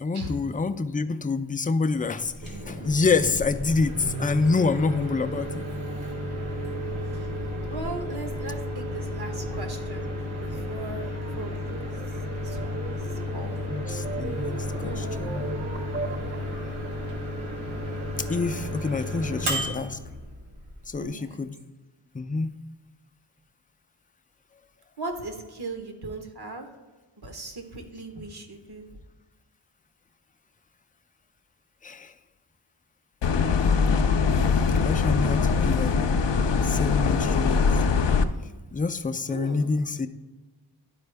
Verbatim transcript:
I want to I want to be able to be somebody that's yes, I did it, and no, I'm not humble about it. Well, let's let's take this last question before before we close this one. This call. What's the next question? If okay, now I think you're trying to ask. So if you could, hmm What's a skill you don't have but secretly wish you do? I wish I knew how to be like seven instruments just for serenading sake.